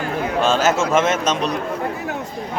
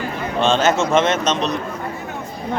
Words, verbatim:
আর এককভাবে দাম বল